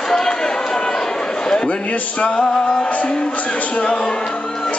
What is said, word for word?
When you start to choke.